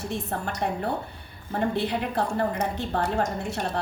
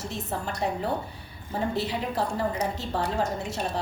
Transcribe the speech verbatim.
ఇది సమ్మర్ టైంలో మనం డీహైడ్రేట్ కాకుండా ఉండడానికి బార్లీ వాటర్ అనేది చాలా